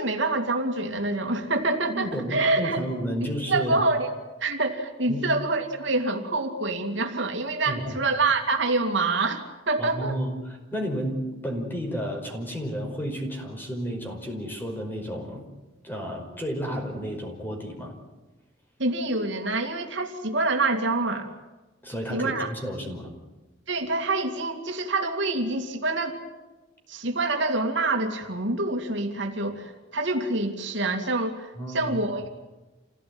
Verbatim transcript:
没办法张嘴的那种。正常我们就你吃了过后，是，你你吃了过后，你就会很后悔，你知道吗？因为它除了辣，它还有麻。哦，那你们本地的重庆人会去尝试那种就你说的那种呃最辣的那种锅底吗？肯定有人啊，因为他习惯了辣椒嘛，所以他可以接习惯了。受是吗？对，他他已经就是他的胃已经习惯到习惯了那种辣的程度，所以他就他就可以吃啊。像像哦，我